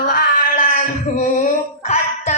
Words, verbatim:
વાળાનું ખાતર